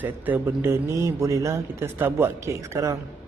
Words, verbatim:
settle benda ni, bolehlah kita start buat kek sekarang.